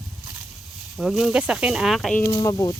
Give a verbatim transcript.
Huwag yung gasakin ah, kainin mo mabuti.